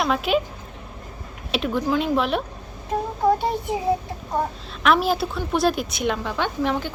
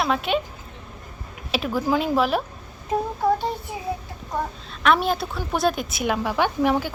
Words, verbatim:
আমাকে একটু good morning বলো। তুমি কোথায় ছিলে? আমি এতক্ষণ পূজা দিচ্ছিলাম বাবা, তুমি আমাকে